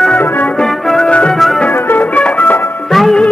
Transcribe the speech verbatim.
(no speech)